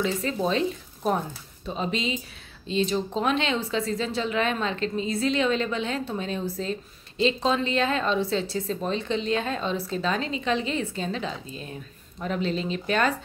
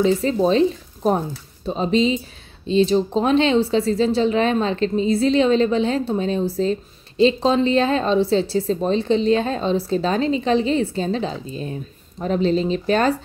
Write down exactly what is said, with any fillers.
थोड़े से boiled corn. तो अभी ये जो कॉर्न है उसका सीज़न चल रहा है, मार्केट में इजीली अवेलेबल है, तो मैंने उसे एक कॉर्न लिया है और उसे अच्छे से बॉईल कर लिया है और उसके दाने निकाल के इसके अंदर डाल दिए हैं। और अब ले लेंगे प्याज।